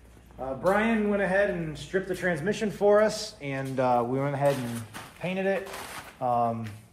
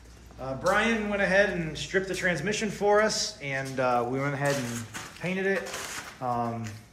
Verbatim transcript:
Uh, Brian went ahead and stripped the transmission for us, and uh, we went ahead and painted it. Um,